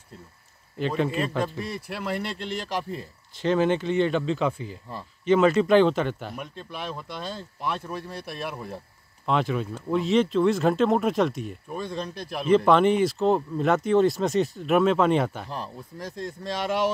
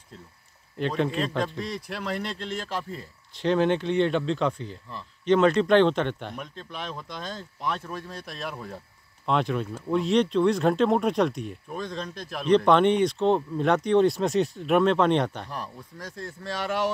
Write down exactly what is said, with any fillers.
Kilo एक ton की डब्बी छह महीने के लिए काफी है। छह महीने के लिए ये डब्बी काफी है। हाँ। ये मल्टीप्लाई होता रहता है। मल्टीप्लाई होता है, पाँच रोज में ये तैयार हो जाता है। पाँच रोज में। और ये चौबीस घंटे मोटर चलती है। चौबीस घंटे चालू। ये पानी इसको मिलाती है और इसमें से इस ड्रम में पानी आता है। हाँ, उसमें से इसमें आ रहा है।